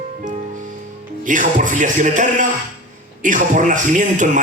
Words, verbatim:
Hijo por filiación eterna, hijo por nacimiento en